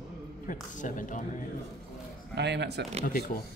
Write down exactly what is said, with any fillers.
You're at seven, Dom, right? I am at seven. Okay, cool.